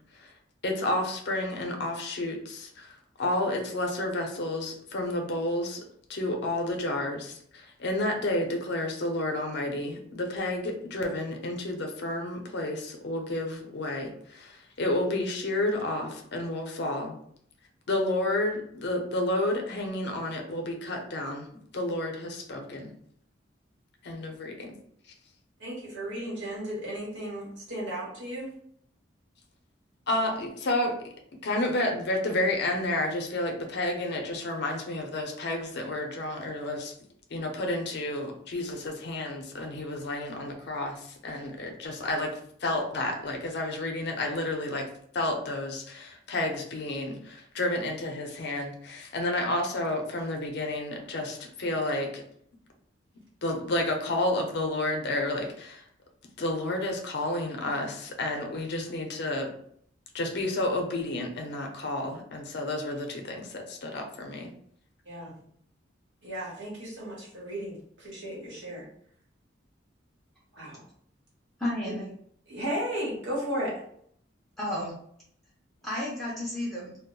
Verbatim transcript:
its offspring and offshoots, all its lesser vessels, from the bowls to all the jars. In that day, declares the Lord Almighty, the peg driven into the firm place will give way. It will be sheared off and will fall. The Lord, the, the load hanging on it will be cut down. The Lord has spoken. End of reading. Thank you for reading, Jen. Did anything stand out to you? Uh, so kind of at, at the very end there, I just feel like the peg, and it just reminds me of those pegs that were drawn, or was, you know, put into Jesus's hands when he was laying on the cross. And it just, I like felt that, like, as I was reading it, I literally like felt those pegs being driven into his hand. And then I also, from the beginning, just feel like the, like a call of the Lord there, like the Lord is calling us, and we just need to just be so obedient in that call. And so those were the two things that stood out for me. Yeah. Yeah, thank you so much for reading. Appreciate your share. Wow. Hi, Evan. Hey, go for it. Oh, I got to see the